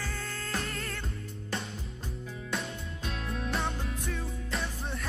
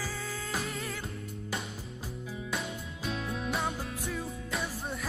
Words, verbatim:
(no speech)